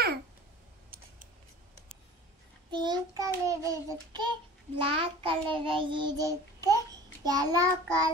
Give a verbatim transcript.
pink colour இருக்கு, black colour இருக்கு, yellow colour